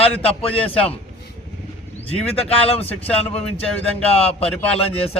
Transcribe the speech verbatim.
తప్పు చేశాం, జీవితకాలం శిక్ష అనుభవించే విధంగా పరిపాలన చేశాం.